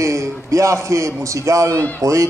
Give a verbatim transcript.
Viaje musical, poético.